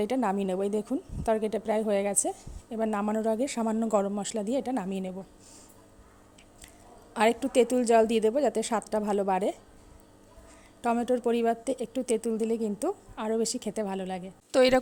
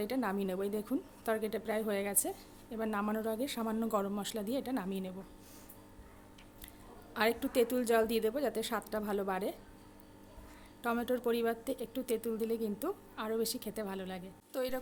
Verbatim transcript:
এটা নামিয়ে নেব। এই দেখুন তরকারিটা প্রায় হয়ে গেছে। এবার নামানোর আগে সামান্য গরম মশলা দিয়ে এটা নামিয়ে নেব। আর একটু তেঁতুল জল দিয়ে দেবো যাতে স্বাদটা ভালো বাড়ে। টমেটোর পরিবর্তে একটু তেঁতুল দিলে কিন্তু আরও বেশি খেতে ভালো লাগে। তো এরকম